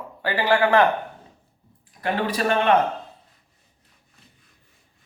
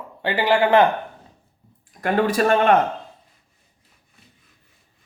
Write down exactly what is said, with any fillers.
ரைட்டுங்களா கண்ணா? கண்டுபிடிச்சிடலாங்களா?